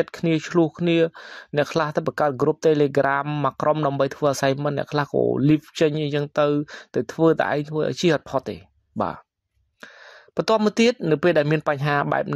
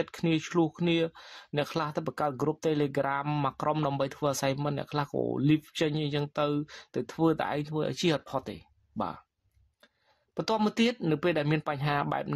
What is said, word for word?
គ្នាឆ្លោះគ្នាអ្នកខ្លះទៅបង្កើត group Telegram មកក្រុមដើម្បីធ្វើ assignment អ្នកខ្លះក៏ live ចេញអញ្ចឹងទៅទៅធ្វើតែឯងធ្វើឲ្យជាអត់ផុតទេបាទបន្ទាប់មកទៀតនៅពេលដែលមានបញ្ហាបែប